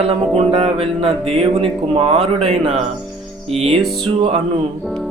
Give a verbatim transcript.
స్థలము గుండా వెళ్ళిన దేవుని కుమారుడైన యేసు అను